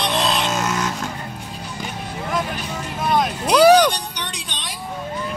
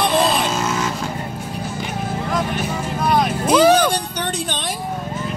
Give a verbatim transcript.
eleven thirty-nine. eleven thirty-nine?